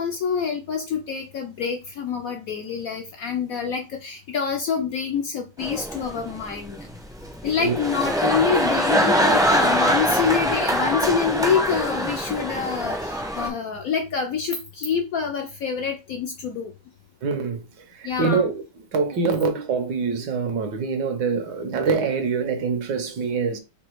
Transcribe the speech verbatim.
also help us to take a break from our daily life, and uh, like it also brings a peace to our mind. Like not only daily, uh, once in a day, once in a week, uh, we should uh, uh, like uh, we should keep our favorite things to do. Mm. You Yeah. know, talking about hobbies, um, Madhuri, you know, the another area that interests me is